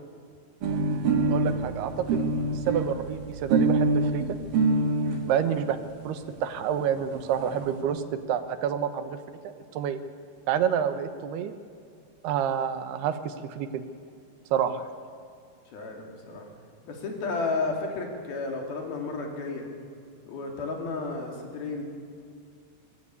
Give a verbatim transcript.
اقول لك حاجه، اعتقد السبب الرئيسي انا ليه بحب فريكا، مع اني مش بحب البروست بتاعها قوي يعني بصراحه، بحب البروست بتاع كذا مطعم غير فريكا، التوميه. يعني انا لو لقيت توميه آه هفكس لفريكا دي بصراحه. مش عارف بصراحه، بس انت فكرك لو طلبنا المره الجايه وطلبنا صدرين